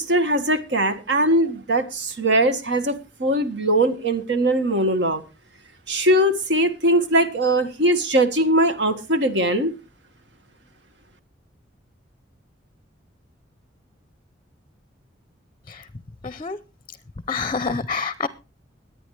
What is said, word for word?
Sister has a cat and that swears has a full blown internal monologue. She'll say things like, uh, he's judging my outfit again. Mm-hmm.